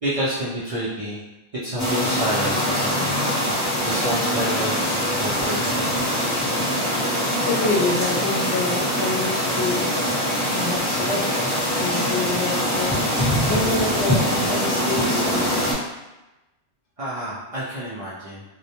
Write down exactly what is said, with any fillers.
Weekends can be tricky. It's a whole silence or something. Just one schedule, no privacy. It really is. I think the privacy next step is really helpful. Even if they don't have space. Haha, I can imagine.